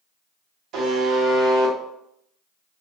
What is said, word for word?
(no speech)